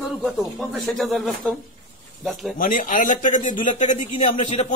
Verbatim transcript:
কত পঞ্চাশ ষাট হাজার বেচতাম, বেচলে মানে আড়াই লাখ টাকা দিয়ে দু লাখ টাকা দিয়ে কিনে আমরা সেটা